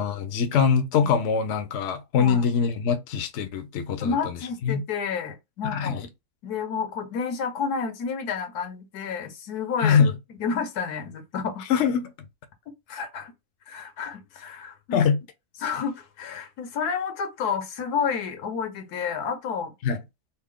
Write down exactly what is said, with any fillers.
ああ、時間とかもなんか、本人的にマッチしてるっていうことだったんでマッチしてしょうね。て、なんか、はい。で、もう、こ電車来ないうちにみたいな感じで、すごいはい。言ってましたね、ずっと。で、はい。そう。で、それもちょっとすごい覚えてて、あと、はい。